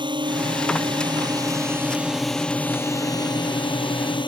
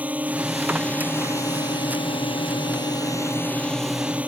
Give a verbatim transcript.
(no speech)